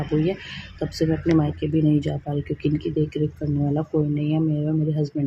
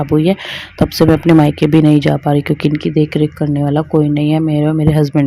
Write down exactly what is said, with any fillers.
हुई है, तब से मैं अपने मायके भी नहीं जा पा रही क्योंकि इनकी देख रेख करने वाला कोई नहीं है, मेरे और मेरे हस्बैंड